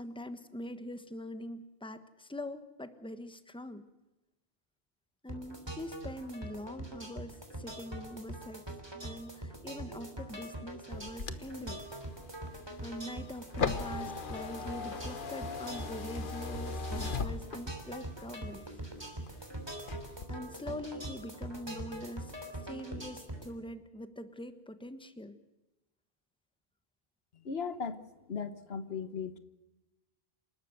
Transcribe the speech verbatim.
sometimes made his learning path slow but very strong. And he spent long hours sitting in myself, and even after business hours ended. And night often passed while he reflected on religious, interests, and life problems. And slowly he became known as serious student with a great potential. Yeah, that's that's completely true.